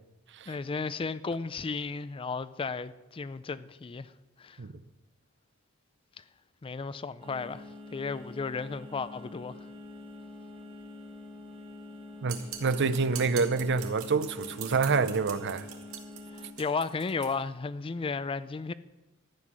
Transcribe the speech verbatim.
对，先先攻心，然后再进入正题，嗯，没那么爽快吧？北野武就人狠话不多。那那最近那个那个叫什么《周楚除三害》，你有没有看？有啊，肯定有啊，很经典，阮经天